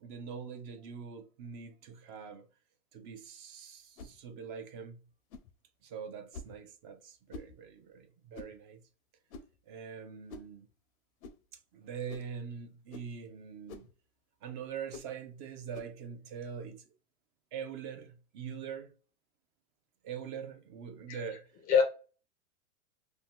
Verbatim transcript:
the knowledge that you need to have to be s- to be like him. So that's nice. That's very very very very nice. Um, then in another scientist that I can tell, it's Euler. Euler. Euler. w- The Yeah.